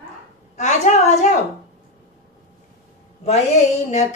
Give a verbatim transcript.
आ जाओ आ जाओ। वही न